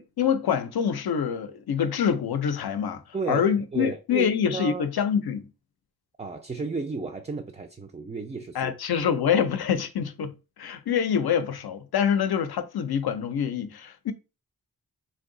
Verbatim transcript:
因为管仲是一个治国之才嘛，对而乐对，乐毅呢？乐毅是一个将军。啊，其实乐毅我还真的不太清楚，乐毅是谁？哎，其实我也不太清楚，乐毅我也不熟，但是呢，就是他自比管仲、乐毅。